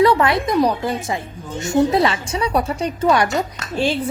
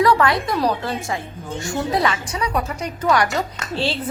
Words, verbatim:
বাড়িতে মটন চাই, শুনতে লাগছে না কথাটা একটু আজব? এগ